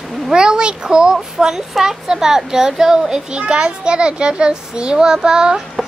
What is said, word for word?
Really cool fun facts about JoJo. If you guys get a JoJo Siwa bow,